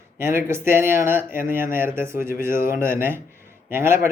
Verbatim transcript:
ഞാനൊരു ക്രിസ്ത്യാനിയാണ് എന്ന് ഞാൻ നേരത്തെ സൂചിപ്പിച്ചതുകൊണ്ട് തന്നെ ഞങ്ങളെ